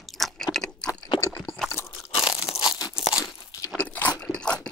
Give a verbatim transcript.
(no speech)